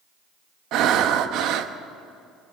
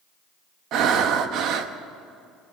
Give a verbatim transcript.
(no speech)